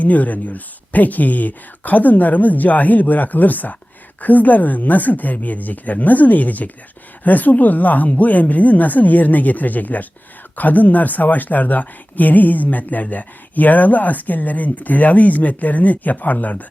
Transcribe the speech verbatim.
öğreniyoruz. Peki kadınlarımız cahil bırakılırsa kızlarını nasıl terbiye edecekler, nasıl eğitecekler? Resulullah'ın bu emrini nasıl yerine getirecekler? Kadınlar savaşlarda, geri hizmetlerde, yaralı askerlerin tedavi hizmetlerini yaparlardı.